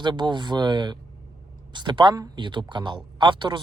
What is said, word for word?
Це був Степан, ютуб канал Авторозуміння.